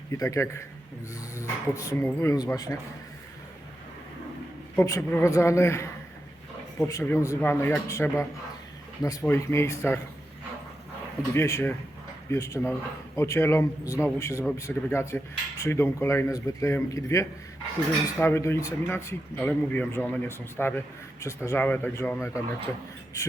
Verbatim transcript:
I tak jak podsumowując właśnie, poprzeprowadzane, poprzewiązywane jak trzeba na swoich miejscach. Dwie się jeszcze na ocielą, znowu się zrobi segregację, przyjdą kolejne z Betlejemki dwie, które zostały do inseminacji, ale mówiłem, że one nie są stare, przestarzałe, także one tam jak te trzy